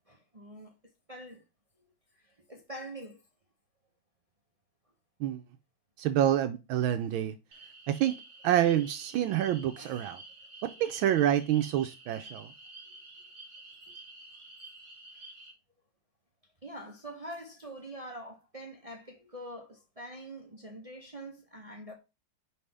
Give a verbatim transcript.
Mm, spell, spending. Mm. Isabel Al- Allende. I think I've seen her books around. What makes her writing so special? Yeah, so her story are often epic, uh, spanning generations and